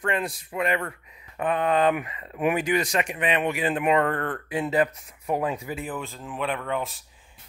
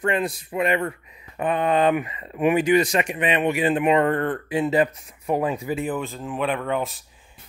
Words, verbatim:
friends, whatever. Um, when we do the second van, we'll get into more in-depth, full-length videos and whatever else.